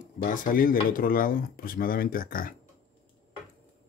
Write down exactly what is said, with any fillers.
va a salir del otro lado aproximadamente acá.